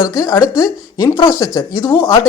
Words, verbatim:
அடுத்து இன்ஃப்ராஸ்ட்ரக்சர், இதுவும்